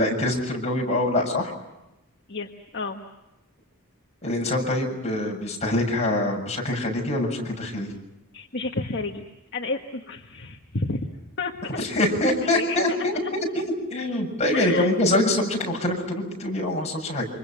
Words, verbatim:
انترست بترجعوا يبقى اه لا صح؟ يس اه الانسان طيب بيستهلكها بشكل خارجي ولا بشكل داخلي؟ بشكل خارجي. انا اسم طيب يعني كان ممكن اسالك السؤال بشكل مختلف، انت قلت تقولي اه ما حصلش حاجه.